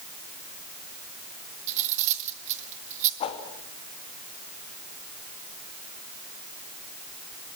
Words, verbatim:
(no speech)